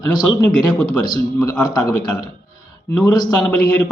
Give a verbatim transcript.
ಅಲ್ಲಿ ಸ್ವಲ್ಪ ನೀವು ಗೆರೆ ಕೂತ್ ಬರ್ರಿ, ನಿಮಗೆ ಅರ್ಥ ಆಗಬೇಕಾದ್ರೆ. ನೂರು ಸ್ಥಾನ ಬಲಿ ಹೇರಿಪ್ಪ